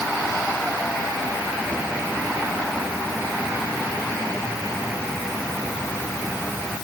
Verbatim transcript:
(no speech)